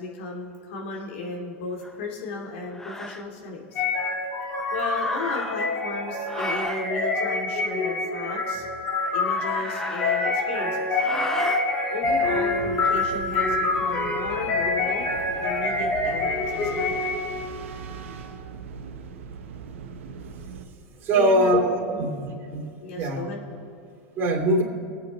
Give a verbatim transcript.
become common in both personal and professional settings. While online platforms enable real-time sharing of thoughts, images, and experiences, overall communication has become more global, immediate, and accessible. So, In uh, yes, go yeah, ahead. right, moving